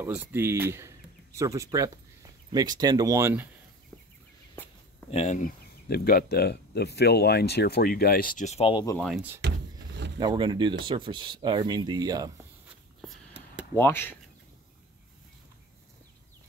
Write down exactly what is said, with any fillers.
That was the surface prep mixed ten to one, and they've got the the fill lines here for you guys. Just follow the lines. Now we're going to do the surface, uh, I mean the uh, wash.